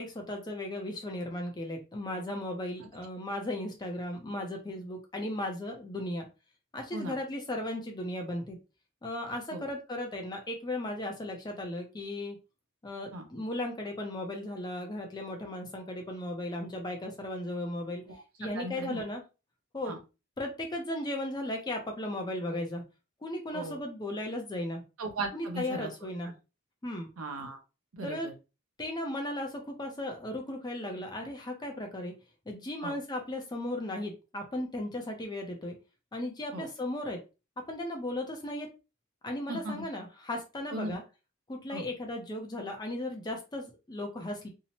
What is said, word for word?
एक स्वतःचं वेगळं विश्व निर्माण केलंय. माझा मोबाईल, अ, माझं Instagram, माझं Facebook आणि माझं दुनिया. हो अशीच ना. घरातली सर्वांची दुनिया बनते. अ, असं हो. करत-करत आहे ना, एक वेळ माझ्या असं लक्षात आलं, की अ, हां. मुलांकडे पण मोबाईल झाला, घरातल्या मोठ्या माणसांकडे पण मोबाईल, आमच्या बायका सर्वांजवळ मोबाईल. हो, याने काय सगळ्यांकडे झालं ना मोबाईल. हो, हां. प्रत्येकच जण जेवण झालं, की आपापला मोबाईल बघायचा. कुणी हो. कुणासोबत बोलायलाच जाईना. संवाद कुणी कमी झाला तयारच होईना. थोडक्यात. हं. हां, तर अ, बरोबर. ते ना मनाला असं खूप असं रुखरुखायला लागलं. अरे, हा काय प्रकार आहे? जी हां. माणसं आपल्या समोर नाहीत, आपण त्यांच्यासाठी वेळ देतोय आणि जी आपल्या हो. समोर आहेत, आपण त्यांना बोलतच नाहीयेत. आणि मला सांगा ना, हसताना हो ना. बघा, कुठलाही हो. एखादा जोक झाला आणि जर जास्तच लोकं हसली